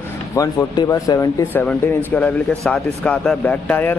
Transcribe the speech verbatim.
One forty by seventy seventeen inch के अलाइविल के साथ इसका आता है बैक टायर।